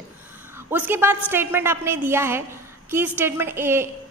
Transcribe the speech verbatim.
उसके बाद स्टेटमेंट आपने दिया है कि स्टेटमेंट ए